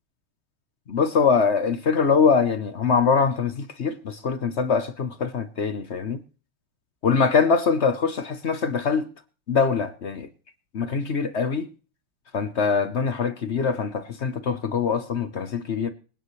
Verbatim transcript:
بص، هو الفكرة اللي هو يعني هم عبارة عن تماثيل كتير، بس كل تمثال بقى شكله مختلف عن التاني، فاهمني؟ والمكان نفسه انت هتخش تحس نفسك دخلت دولة يعني، مكان كبير قوي. فانت الدنيا حواليك كبيرة، فانت تحس ان انت تهت جوه اصلا، والتماثيل كبير.